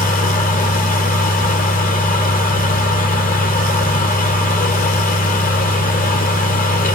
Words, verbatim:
(no speech)